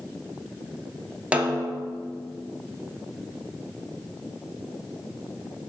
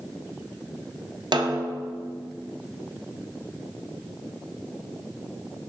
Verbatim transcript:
(no speech)